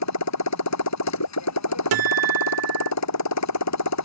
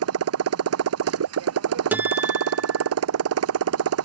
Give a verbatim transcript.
(no speech)